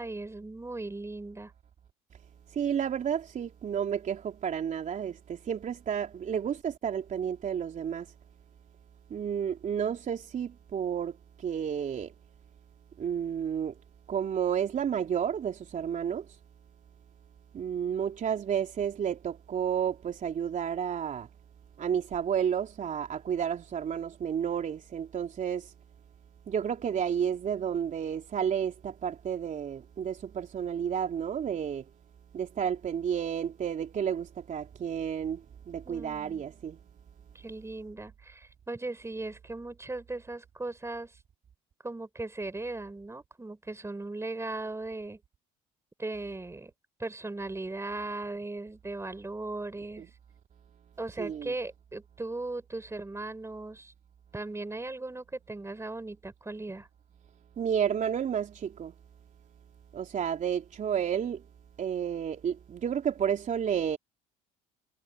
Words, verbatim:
Ay, es muy linda. Sí, la verdad sí, no me quejo para nada. Este, siempre está, le gusta estar al pendiente de los demás. Mm, no sé si porque mm, como es la mayor de sus hermanos, mm, muchas veces le tocó pues ayudar a, a mis abuelos a, a cuidar a sus hermanos menores. Entonces, yo creo que de ahí es de donde sale esta parte de, de su personalidad, ¿no? De, de estar al pendiente, de qué le gusta a cada quien, de cuidar y Mm, así. qué linda. Oye, sí, es que muchas de esas cosas como que se heredan, ¿no? Como que son un legado de, de personalidades, de valores. O sea Sí. que eh, tú, tus hermanos, también hay alguno que tenga esa bonita cualidad. Mi hermano el más chico, o sea, de hecho él, eh, l- yo creo que por eso le